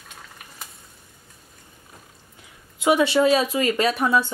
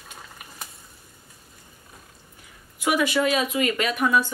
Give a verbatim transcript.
搓的时候要注意，不要烫到手。